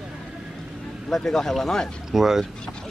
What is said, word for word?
Vai pegar o relógio? Vai.